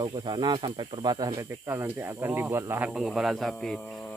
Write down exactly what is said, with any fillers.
ke sana sampai perbatasan P T K nanti akan dibuat lahan pengembalaan sapi.